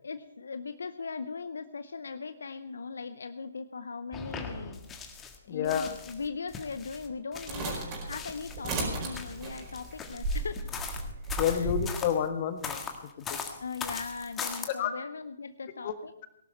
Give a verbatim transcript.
It's uh, because we are doing this session every time, no, like every day for how many you know Yeah, videos we are doing. We don't have any topic. You know, we are topicless. we have to do this for one month now. If it is. Uh, yeah, then where will we get the topic?